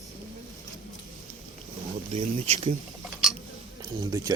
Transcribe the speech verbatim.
Годиннички. Дитячі.